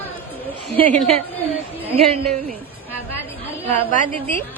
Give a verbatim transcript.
बा दीदी